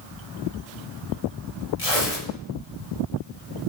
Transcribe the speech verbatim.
(no speech)